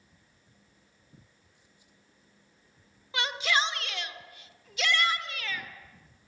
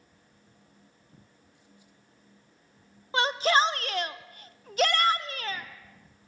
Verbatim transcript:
I'll tell you! Get out here!